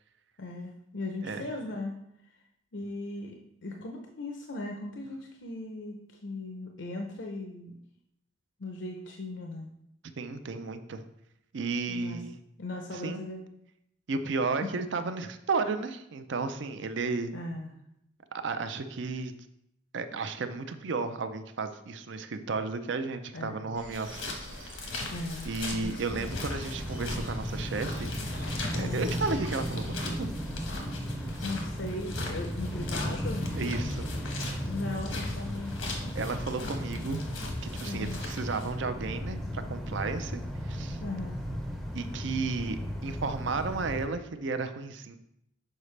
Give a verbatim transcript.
É, e a gente É, fez, né? E, e como tem isso, né? Como tem gente que, que entra e no jeitinho, né? sim, tem muito. E não é, E e não é só sim, brasileiro. e o pior é que ele tava no escritório, né? Então, assim, ele É, a- acho que é, acho que é muito pior alguém que faz isso no escritório do que a gente que tava no é, home office. E eu lembro quando a gente conversou com a nossa chefe, é, eu te falei o que que ela falou comigo? não sei, eu no privado? Isso. Não, Ela falou comigo que, tipo assim, eles precisavam de alguém, né, pra compliance é, e que informaram a ela que ele era ruinzinho.